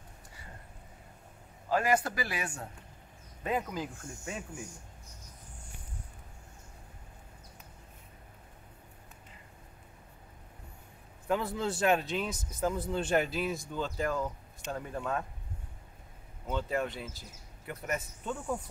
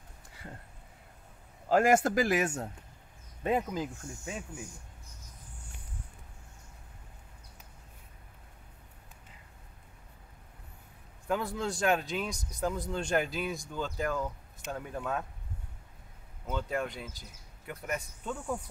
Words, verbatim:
Olha essa beleza. Venha comigo, Felipe, venha comigo. Estamos nos jardins, estamos nos jardins do hotel Está na Miramar. Um hotel, gente, que oferece todo o conforto.